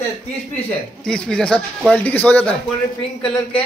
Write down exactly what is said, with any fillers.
तीस पीस है तीस पीस है सब क्वालिटी के सो जाता है पूरे पिंक कलर के